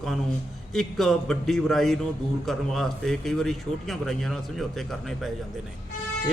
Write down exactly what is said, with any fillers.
ਲੋਕਾਂ ਨੂੰ ਇੱਕ ਵੱਡੀ ਬੁਰਾਈ ਨੂੰ ਦੂਰ ਕਰਨ ਵਾਸਤੇ ਕਈ ਵਾਰੀ ਛੋਟੀਆਂ ਬੁਰਾਈਆਂ ਨਾਲ ਸਮਝੌਤੇ ਕਰਨੇ ਪੈ ਜਾਂਦੇ ਨੇ।